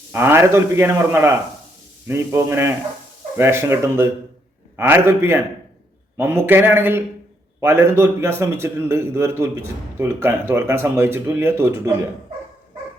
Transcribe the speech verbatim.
ആരെ തോൽപ്പിക്കാനും മറന്നടാ നീ ഇപ്പോൾ ഇങ്ങനെ വേഷം കെട്ടുന്നത്? ആരെ തോൽപ്പിക്കാൻ? മമ്മൂക്കേനാണെങ്കിൽ പലരും തോൽപ്പിക്കാൻ ശ്രമിച്ചിട്ടുണ്ട്, ഇതുവരെ തോൽപ്പിച്ച് തോൽക്കാൻ തോൽക്കാൻ സമ്മതിച്ചിട്ടുമില്ല, തോറ്റിട്ടുമില്ല.